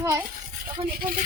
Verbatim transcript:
হয় তখন এখান থেকে